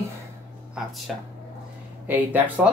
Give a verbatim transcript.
আচ্ছা এই that's all